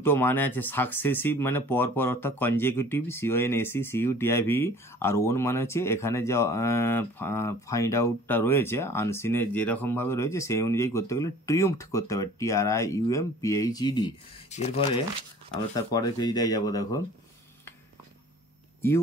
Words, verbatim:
তো মানে আছে সাকসেসিভ মানে পরপর অর্থাৎ consecutive, CON AC CU TIV. R on মানে হচ্ছে এখানে যা ফাইন্ড আউটটা রয়েছে আনসিনের যেরকমভাবে রয়েছে সেই অনুযায়ী করতে গেলে ট্রিউম্ফড করতে হবে, টি আর I U M P H E D. এরপরে আমরা তার পরের পেজটায় যাবো। দেখো